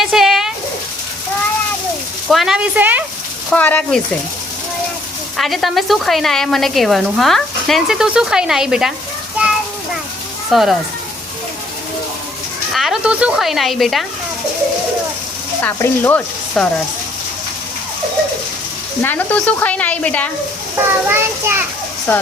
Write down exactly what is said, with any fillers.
છે કોના વિશે? ખોરાક વિશે. આજે તમે શું ખાઈને આવ્યા મને કહેવાનું. હા નેન્સી તું શું ખાઈને આવી બેટા? સરસ. આરો તું શું ખાઈને આવી બેટા? પાપડીનો લોટ. સરસ. નાનું તું શું ખાઈને આવી બેટા? સરસ.